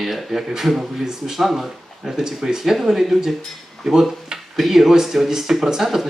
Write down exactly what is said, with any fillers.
Я, я как бы выглядит смешно, но это типа исследовали люди. И вот при росте от десяти процентов